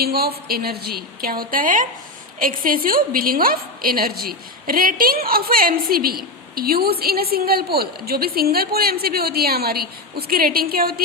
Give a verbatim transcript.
Billing of energy. क्या होता है? Excessive billing of energy. Rating of MCB use in a single pole, जो भी सिंगल पोल एमसीबी होती है हमारी, उसकी रेटिंग क्या होती है?